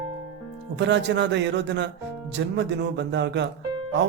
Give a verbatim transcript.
ಉಪರಾಜನಾದ ಹೆರೋದನ ಜನ್ಮದಿನವು ಬಂದಾಗ ಆ